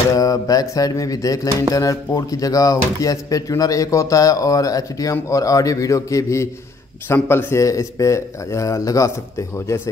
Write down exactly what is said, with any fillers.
Back side में भी देख लें, इंटरनल पोर्ट की जगह होती है। इस पर ट्यूनर एक होता है और एच डी एम और ऑडियो वीडियो के भी सैंपल से इस पर लगा सकते हो। जैसे